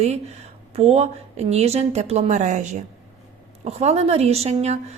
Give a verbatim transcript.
по Ніжин тепломережі. Ухвалено рішення